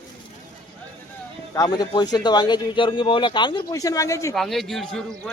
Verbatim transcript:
त्यामध्ये पोझिशन तर वांग्याची विचारून घे भाऊला. काय म्हणजे पोझिशन वांग्याची? वांगे दीडशे रुपये